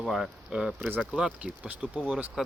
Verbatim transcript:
При закладці поступово розкладається.